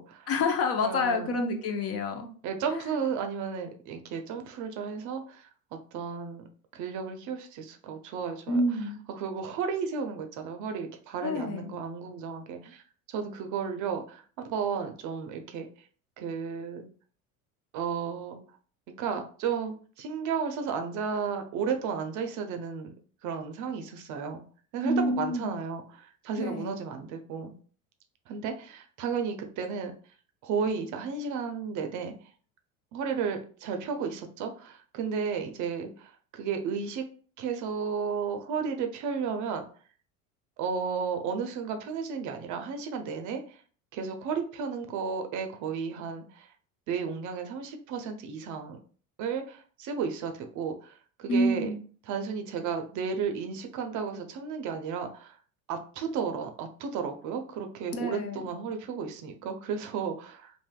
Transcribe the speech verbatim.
맞아요. 그런 그런 느낌이에요. 예 점프 아니면은 이렇게 점프를 좀 해서 어떤 근력을 키울 수도 있을 것 같고 좋아요, 좋아요. 음. 아 그리고 허리 세우는 거 있잖아요. 허리 이렇게 바르게 앉는 네. 거 안 궁정하게. 저는 그거를요 한번 좀 이렇게 그 어 그러니까 좀 신경을 써서 앉아 오랫동안 앉아 있어야 되는 그런 상황이 있었어요. 근데 살다 보면 음. 많잖아요. 자세가 네. 무너지면 안 되고. 근데 당연히 그때는 거의 이제 한 시간 내내 허리를 잘 펴고 있었죠. 근데 이제 그게 의식해서 허리를 펴려면 어 어느 순간 편해지는 게 아니라 한 시간 내내 계속 허리 펴는 거에 거의 한 뇌 용량의 삼십 퍼센트 이상을 쓰고 있어야 되고 그게 음. 단순히 제가 뇌를 인식한다고 해서 참는 게 아니라 아프더라 아프더라고요 그렇게 네. 오랫동안 허리 펴고 있으니까. 그래서